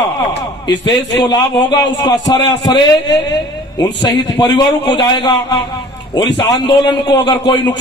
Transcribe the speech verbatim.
इस देश को लाभ होगा, उसका असर असरे उन शहीद परिवारों को जाएगा। और इस आंदोलन को अगर कोई नुकसान